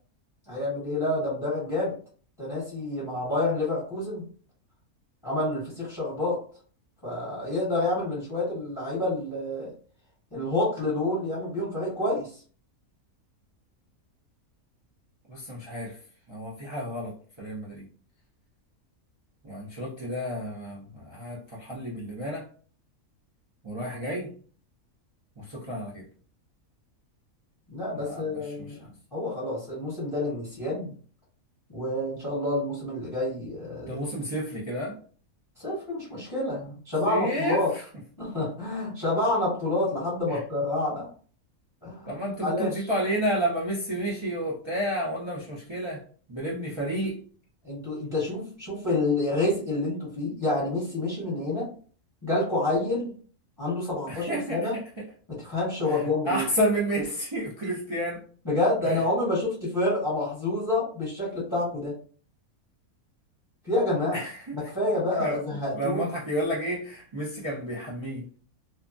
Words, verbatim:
هيعمل ايه؟ لا ده مدرب جامد، تناسي مع بايرن ليفركوزن عمل الفسيخ شربات، فيقدر يعمل من شويه اللعيبه ال- الهطل دول يعمل بيهم فريق كويس. بص مش عارف، هو في حاجة غلط في ريال مدريد. وانشيلوتي ده قاعد فرحان لي باللبانة ورايح جاي، وشكرا على كده. لا بس لا مش مش حاسس. هو خلاص الموسم ده للنسيان، وان شاء الله الموسم اللي جاي ده آه، موسم صفري كده. صفر مش مشكله، شبعنا بطولات. صفر. شبعنا بطولات لحد ما اتكرعنا. طب ما انتوا كنتوا نسيتوا معلش، علينا لما ميسي مشي وبتاع، قلنا مش مشكلة بنبني فريق. انتوا انت شوف شوف الرزق اللي انتوا فيه، يعني ميسي مشي من هنا، جالكوا عيل عنده سبعتاشر سنه ما تفهمش هو جون منين. احسن من ميسي وكريستيانو. بجد انا عمري ما شفت فرقه محظوظه بالشكل بتاعكوا ده. في إيه يا جماعه؟ ما كفايه بقى، لما زهقتونا. اضحك يقول لك ايه، ميسي كان بيحميه.